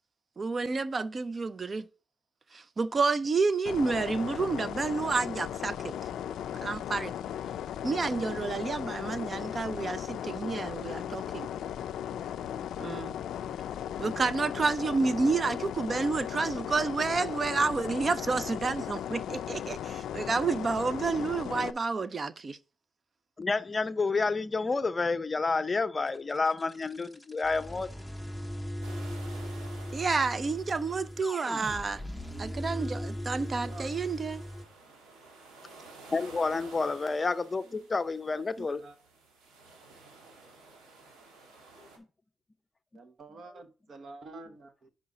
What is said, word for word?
We will never give you green. Because you need Mary Murunda Belu Ajak Sakit. Kalam Me and Jorola by Manyanka, we are sitting here and we are talking. Mm. We cannot trust you, Midnira, you could Belu trust because where where I will leave so Sudan somewhere. We got with Baobelu, why Bao Jackie? nyan nyan go real in jamu the way go jala liaba go jala man nyan dun ay mo Yeah, in Jamutu, uh, I can't don't touch you there. hen bol hen bol be ya ko dok tiktok in ven ka tol Salamat, salamat.